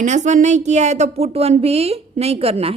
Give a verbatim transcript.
Minus one नहीं किया है तो पुट वन भी नहीं करना है।